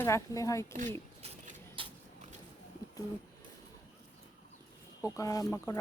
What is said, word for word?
রাখলে হয় কি একটু পোকা মাকড়